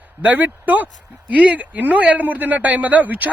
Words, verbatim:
ದಯವಿಟ್ಟು ಈ ಇನ್ನೂ ಎರಡು ಮೂರು ದಿನ ಟೈಮ್ ಅದ ವಿಚಾರ